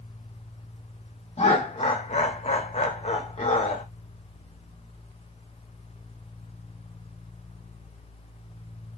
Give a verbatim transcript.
(no speech)